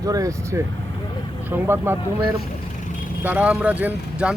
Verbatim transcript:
ধরে এসছে সংবাদ মাধ্যমের দ্বারা আমরা জান